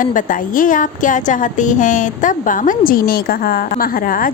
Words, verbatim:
बताइए आप क्या चाहते हैं। तब बामन जी ने कहा, महाराज